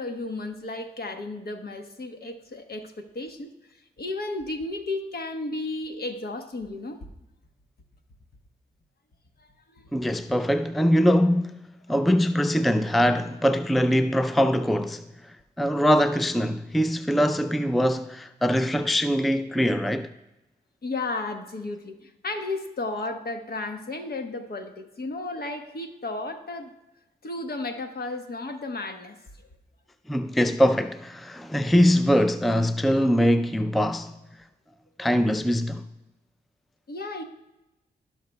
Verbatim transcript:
humans like carrying the massive ex- expectations. Even dignity can be exhausting, you know. Yes, perfect. And you know, uh, which president had particularly profound quotes? Uh, Radhakrishnan. His philosophy was uh, refreshingly clear, right? Yeah, absolutely. And his thought uh, transcended the politics. You know, like he thought uh, through the metaphors, not the madness. Hmm, yes, perfect. Uh, His words uh, still make you pass. Timeless wisdom. Yeah,